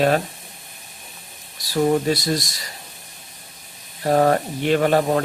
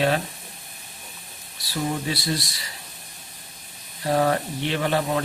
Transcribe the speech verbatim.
यार। So this is ये वाला बॉडी